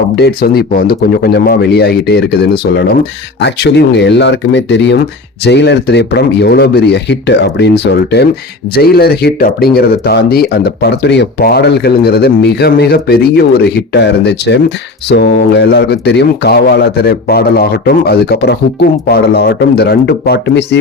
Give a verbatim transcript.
Updates வந்து இப்போ வந்து கொஞ்சம் கொஞ்சமாக வெளியாகிட்டே இருக்குதுன்னு சொல்லணும். ஆக்சுவலி உங்க எல்லாருக்குமே தெரியும் ஜெயிலர் திரைப்படம் எவ்வளோ பெரிய ஹிட் அப்படின்னு சொல்லிட்டு. ஜெயிலர் ஹிட் அப்படிங்கிறத தாண்டி அந்த படத்துடைய பாடல்கள்ங்கிறது மிக மிக பெரிய ஒரு ஹிட்டாக இருந்துச்சு. ஸோ உங்க எல்லாருக்கும் தெரியும் காவாலா திரை பாடல் ஆகட்டும், அதுக்கப்புறம் ஹுக்கும் பாடல் ஆகட்டும், இந்த ரெண்டு பாட்டுமே